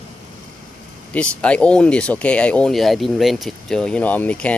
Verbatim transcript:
This I own this, okay? I own it. I didn't rent it. Uh, you know, I'm a mechanic.